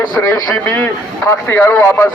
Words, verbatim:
रेशिमी fakti garu apas